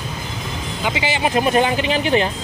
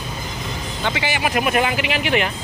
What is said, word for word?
Tapi kayak model-model angkringan gitu ya?